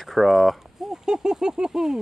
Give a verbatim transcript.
craw.